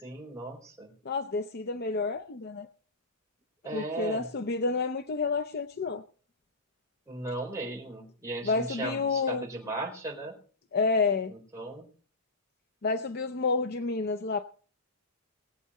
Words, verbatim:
Sim, nossa. Nossa, descida melhor ainda, né? Porque na É, subida não é muito relaxante, não. não mesmo. E antes Vai não subir tinha bicicleta o. de marcha, né? É, Então, vai subir os morros de Minas lá.